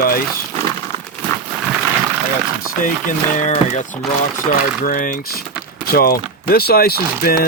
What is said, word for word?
ice. I got some steak in there. I got some Rockstar drinks. So this ice has been